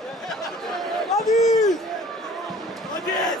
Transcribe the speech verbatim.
Allez!